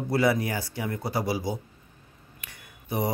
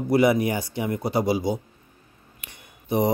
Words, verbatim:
সবগুলা নিয়ে আজকে আমি কথা বলবো। তো